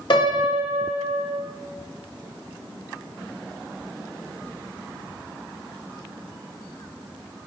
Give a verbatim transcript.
(no speech)